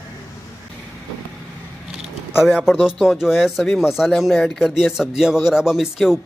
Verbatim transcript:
अब यहाँ पर दोस्तों जो है सभी मसाले हमने ऐड कर दिए, सब्जियां वगैरह। अब हम इसके ऊपर